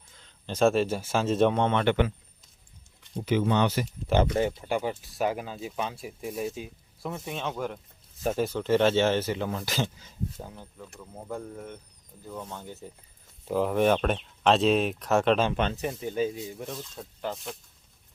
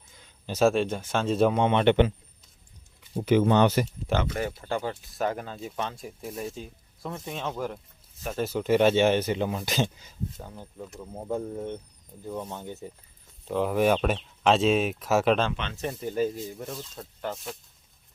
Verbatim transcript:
અને સાથે સાંજે જમવા માટે પણ ઉપયોગમાં આવશે. તો આપણે ફટાફટ શાકના જે પાન છે તે લઈ જઈએ. સમજ અહીંયા ઘરે સાથે સોઠેરા જે આવે છે એટલા માટે સામે પેલો મોબાઈલ જોવા માંગે છે. તો હવે આપણે આ જે ખાખરડા પાન છે ને તે લઈ લઈએ બરાબર ફટાફટ.